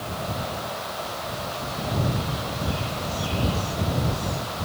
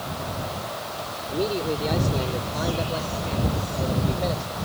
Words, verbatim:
really, really nicely. And I guess